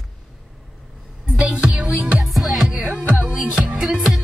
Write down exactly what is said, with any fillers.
They hear we got swagger, but we keep it